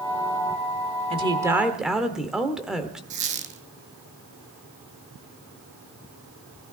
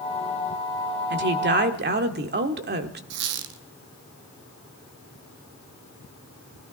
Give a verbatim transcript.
And he dived out of the old oak